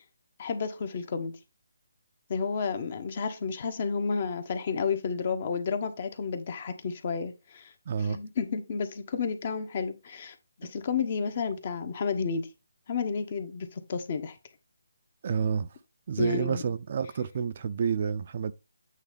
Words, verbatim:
احب ادخل في الكوميدي. زي هو م- مش عارفه، مش حاسه ان هم فالحين قوي في الدراما، او الدراما بتاعتهم بتضحكني شويه. اه. بس الكوميدي بتاعهم حلو. بس الكوميدي مثلا بتاع محمد هنيدي، محمد هنيدي بيفطسني ضحك. اه، زي ايه يعني مثلا؟ إيه اكتر فيلم بتحبيه ده محمد؟